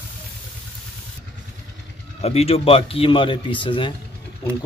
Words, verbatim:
अभी जो बाकी हमारे पीसेस हैं उनको